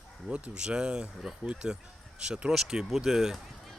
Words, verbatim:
От вже, рахуйте, ще трошки і буде